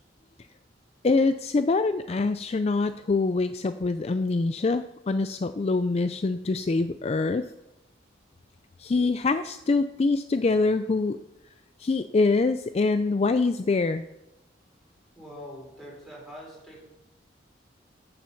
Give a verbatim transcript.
It's about an astronaut who wakes up with amnesia on a solo mission to save Earth. He has to piece together who he is and why he's there. Wow, that's a harsh take.